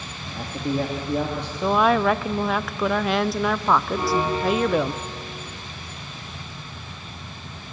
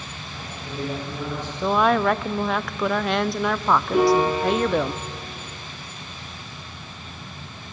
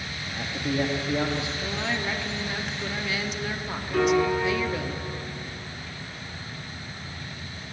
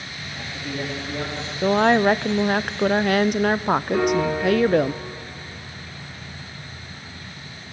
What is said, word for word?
to be, to be honest. So I reckon we'll have to put our hands in our pockets and pay your bill.